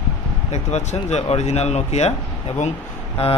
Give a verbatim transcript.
দেখতে পাচ্ছেন যে অরিজিনাল নোকিয়া এবং